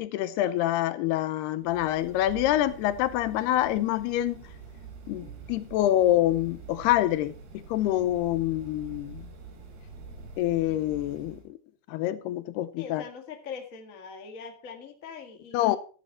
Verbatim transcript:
crecer la, la empanada. En realidad la, la tapa de empanada es más bien tipo hojaldre. Es como... Eh, a ver, ¿cómo te puedo explicar? Sí, o sea, no se crece nada. Ella es planita y... y... No,